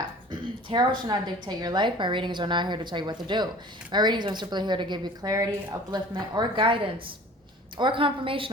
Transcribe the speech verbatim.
Tarot should not dictate your life. My readings are not here to tell you what to do. My readings are simply here to give you clarity, upliftment, or guidance, or confirmation